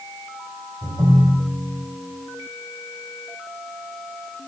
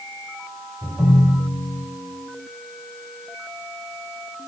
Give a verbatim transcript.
(no speech)